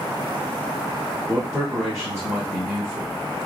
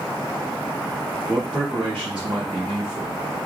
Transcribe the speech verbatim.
What preparations might be needful?